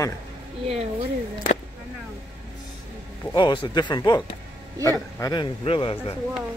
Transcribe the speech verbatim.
Yeah, what is that? I know. Oh, it's a different book. Yeah. I, I didn't realize That's that. Wild.